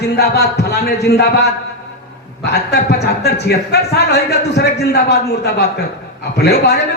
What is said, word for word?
जिंदाबाद फलाने जिंदाबाद बहत्तर पचहत्तर छिहत्तर साल होगा दूसरे जिंदाबाद मुर्दाबाद कर अपने बारे में